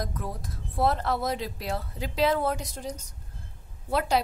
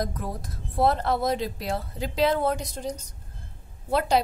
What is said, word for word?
growth, for our repair. Repair what, students? What type